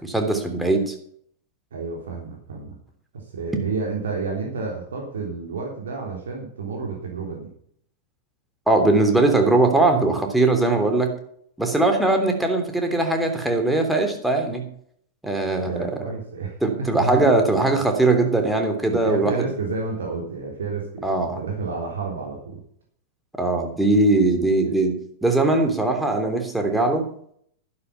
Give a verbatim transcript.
مسدس من بعيد. ايوه فاهمك فاهمك. بس هي انت يعني انت اخترت الوقت ده علشان تمر بالتجربه دي. اه بالنسبة لي تجربة طبعا هتبقى خطيرة زي ما بقول لك، بس لو احنا بقى بنتكلم في كده كده حاجة تخيلية فقشطة يعني. يعني آه كويس. تب- تبقى حاجة تبقى حاجة خطيرة جدا يعني وكده، هي فيها ريسك والواحد. زي ما انت قلت، يعني فيها ريسك جدا، انت اه داخل على حرب على طول. اه دي دي دي ده زمن بصراحة أنا نفسي أرجع له.